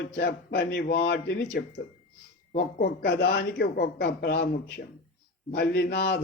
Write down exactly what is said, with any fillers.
చెప్పని వాటిని చెప్తుంది. ఒక్కొక్క దానికి ఒక్కొక్క ప్రాముఖ్యం. మల్లినాథ